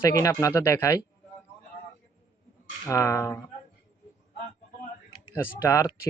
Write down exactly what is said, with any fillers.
কিনা আপনাদের দেখাই। স্টার